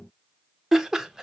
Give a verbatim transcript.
(no speech)